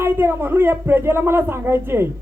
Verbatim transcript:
माहिती आहे का, म्हणून या प्रजेला मला सांगायचे